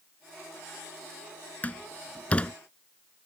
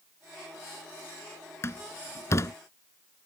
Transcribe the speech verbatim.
(no speech)